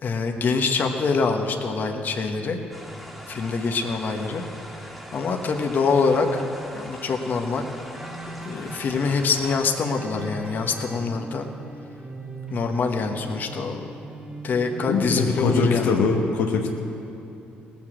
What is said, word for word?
Eee, geniş çaplı ele almıştı olay şeyleri, filmde geçen olayları. Ama tabii doğal olarak bu çok normal. Filmi hepsini yansıtamadılar yani. Yansıtamaları da normal yani sonuçta o. T K dizi bile olur yani. Kitabı, koca kitabı.